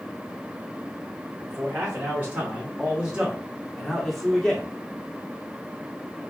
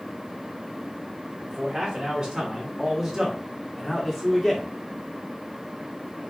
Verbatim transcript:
For half an hour's time, all was done, and out they flew again.